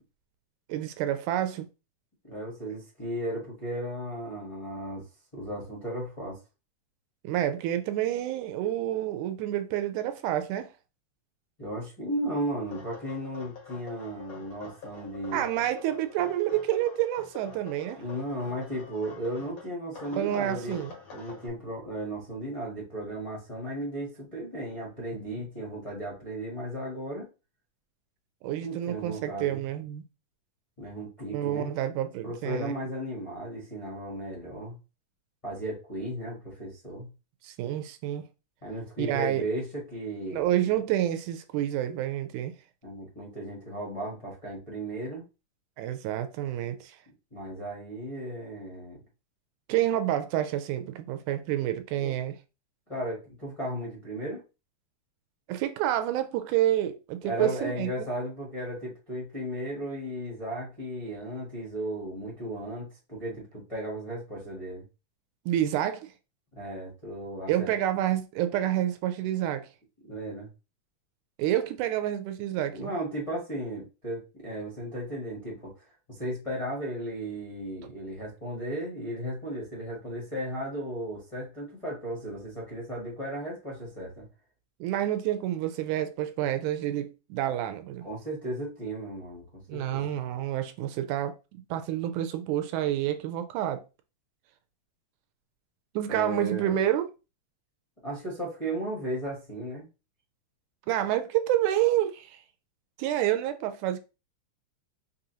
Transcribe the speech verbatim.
Ele disse que era fácil. Aí você disse que era porque era as- os assuntos eram fáceis. Mas é porque também o, o primeiro período era fácil, né? Eu acho que não, mano. Pra quem não tinha noção Ah, de. mas também problema de quem não tem noção também, né? Não, mas tipo, eu não tinha noção de Quando não é nada de. assim. Eu não tinha pro- eh, noção de nada de programação, mas me dei super bem. Aprendi, tinha vontade de aprender, mas agora Hoje não tu não tenho consegue ter o vontade, mesmo, mesmo a pique, mesma né? vontade pra O aprender. professor era É, mais animado, ensinava melhor. Fazia quiz, né, o professor? sim, sim. Aí nos E quiz é aí, besta que hoje não tem esses quiz aí pra gente. eh, muita gente roubava para ficar em primeiro, Exatamente. mas aí, eh, Quem roubava, tu acha assim? Porque pra ficar em primeiro, quem tu- é? cara, tu ficava muito em primeiro? Eu ficava, né? Porque eu tenho Era, é conhecimento. engraçado porque era tipo tu em primeiro e Isaac antes ou muito antes, porque tipo tu pegava as respostas dele. De Isaac? É, tu Eu acerta, pegava, a res- eu pegava a resposta de Isaac. lembra? Eu que pegava a resposta de Isaac. Não, tipo assim, te- é, você não tá entendendo, tipo, você esperava ele, ele responder e ele respondia. Se ele respondesse errado ou certo, tanto faz pra você, você só queria saber qual era a resposta certa. Mas não tinha como você ver a resposta correta antes de ele dar lá, não. Com certeza tinha, meu irmão, com Não, certeza. não. Acho que você tá partindo do pressuposto aí equivocado. Tu ficava muito em É, primeiro? acho que eu só fiquei uma vez assim, né? Não, mas porque também tinha eu, né, pra fazer.